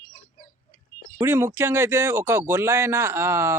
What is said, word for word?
గుడి ముఖ్యంగా అయితే ఒక గొల్ల అయిన